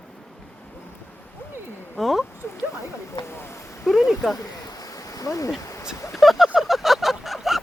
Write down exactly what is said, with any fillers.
어? 운전 아이가 이거. 그러니까 맞네.